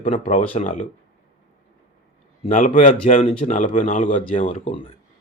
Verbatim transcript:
చెప్పిన ప్రవచనాలు నలభై అధ్యాయం నుంచి నలభై నాలుగో అధ్యాయం వరకు ఉన్నాయి.